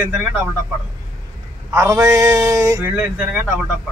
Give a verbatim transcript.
ఎంత double tap పడదు అరవై స్పీడ్ లో ఎంత డబుల్ టాప్